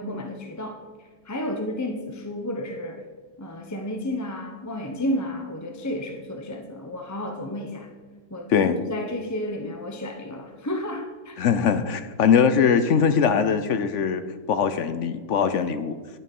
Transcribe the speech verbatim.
购买的渠道。还有就是电子书或者是呃显微镜啊、望远镜啊，我觉得这也是不错的选择。我好好琢磨一下，我就对。在这些里面我选一个了。反正是青春期的孩子确实是不好选礼不好选礼物。